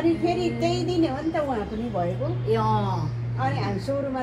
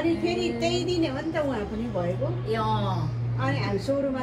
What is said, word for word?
अनि फेरि त्यही दिन हो नि त उहाँ पनि भएको ए अँ अनि हामी सुरुमा